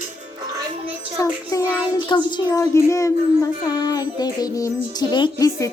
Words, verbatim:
Anne çok, çok güzel kokuyor gülüm. Mazhar de benim çilekli süt.